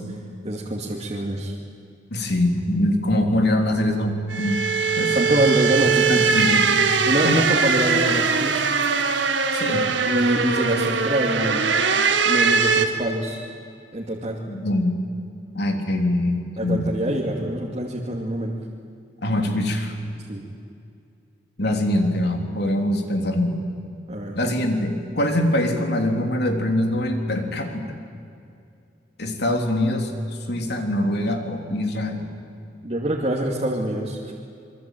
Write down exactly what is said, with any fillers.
esas construcciones. Sí, como murieron las series, no, mm, Están pues probando dragones. Una, una compañera de nosotros sí, y, y se gastó por ahí menos de tres palos en total. mm, ay, que Aguantaría ir, hagamos un plancito en un momento. a Machu Picchu. Sí. La siguiente, no, podemos pensarlo. A ver. La siguiente, ¿cuál es el país con mayor número de premios Nobel per cápita? ¿Estados Unidos, Suiza, Noruega o Israel? Yo creo que va a ser Estados Unidos.